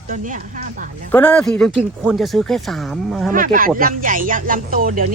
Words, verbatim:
ตัวเนี้ยห้าบาทแล้วก็น่าสิจริงๆควรจะซื้อแค่สามทำไมแกกดลำใหญ่ลำโตเดี๋ยว